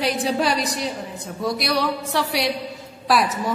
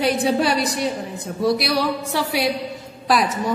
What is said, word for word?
થઈ જભા વિશે અને જભો કેવો સફેદ. પાંચ